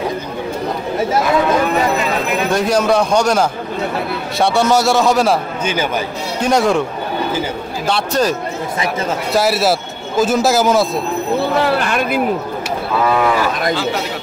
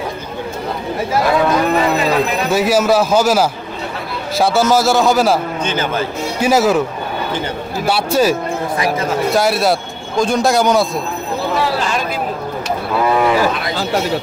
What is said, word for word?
দেখি আমরা হবে না সাতান্ন হাজার হবে না কিনা গরু দাঁতছে চার দাঁত ওজনটা কেমন আছে